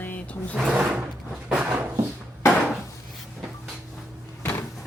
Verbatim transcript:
네, 정수기.